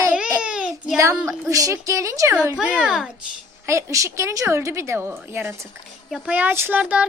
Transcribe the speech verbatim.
Evet. Lamba, ışık gelince öldü. Yapay ağaç. Hayır, ışık gelince öldü bir de o yaratık. Yapay ağaçlarda